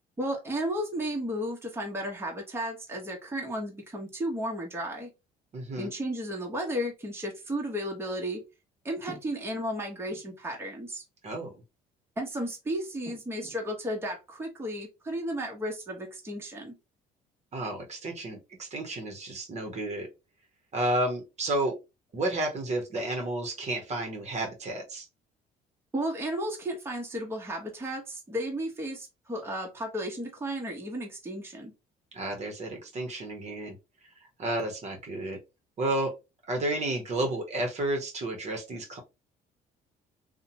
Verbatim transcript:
Well, animals may move to find better habitats as their current ones become too warm or dry, and Hmm. changes in the weather can shift food availability, impacting animal migration patterns. Oh, And some species may struggle to adapt quickly, putting them at risk of extinction. oh, extinction. Extinction is just no good. Um, so what happens if the animals can't find new habitats? Well, if animals can't find suitable habitats, they may face po- uh, population decline or even extinction. Ah, there's that extinction again. Ah, that's not good. Well, are there any global efforts to address these? cl-